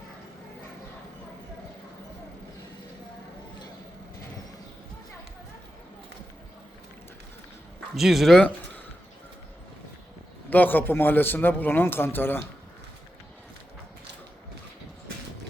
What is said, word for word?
Cizre Dağ Kapı Mahallesi'nde bulunan kantara.